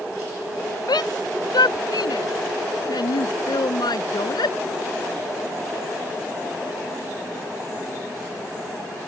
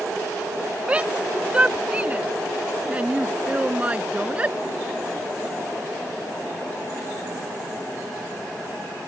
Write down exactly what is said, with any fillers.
with the penis. Can you fill my donut?